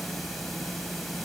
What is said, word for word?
(no speech)